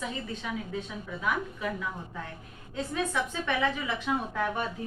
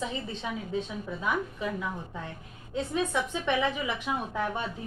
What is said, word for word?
सही दिशा निर्देशन प्रदान करना होता है। इसमें सबसे पहला जो लक्षण होता है वह